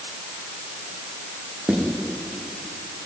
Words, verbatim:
(no speech)